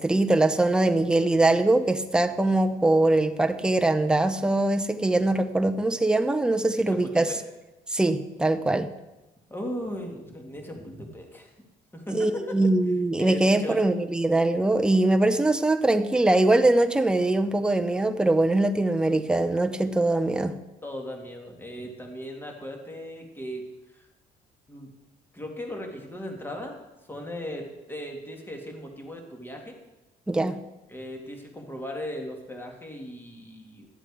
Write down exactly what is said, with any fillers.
distrito, la zona de Miguel Hidalgo, que está como por el Parque Grandazo, ese que ya no recuerdo cómo se llama, no sé si lo ubicas. Sí, tal cual. Uy, en ese Chapultepec. Y, y me quedé por Miguel Hidalgo y me parece una zona tranquila. Igual de noche me dio un poco de miedo, pero bueno, es Latinoamérica, de noche todo da miedo. Todo da miedo. Eh, también acuérdate que mm, creo que los requisitos de entrada son, eh, eh, tienes que decir el motivo de tu viaje, Ya, eh, tienes que comprobar el hospedaje y